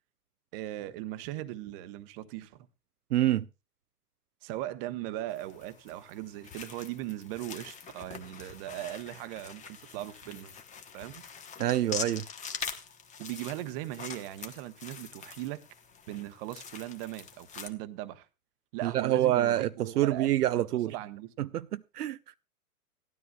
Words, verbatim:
آه، المشاهد اللي اللي مش لطيفة، امم سواء دم بقى او قتل او حاجات زي كده، هو دي بالنسبة له قشطة يعني. ده, ده اقل حاجة ممكن تطلع له في فيلم، فاهم؟ ايوه ايوه. وبيجيبها لك زي ما هي يعني. مثلا في ناس بتوحي لك بان خلاص فلان ده مات او فلان ده اتذبح، لا لا، هو هو لازم يوريك وهو التصوير بيجي على منفصل طول. عن جسمه.